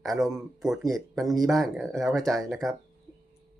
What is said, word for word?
อารมณ์หงุดหงิดมันมีบ้างแล้วเข้าใจนะครับ